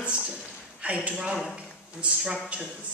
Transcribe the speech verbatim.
constant hydraulic instructions.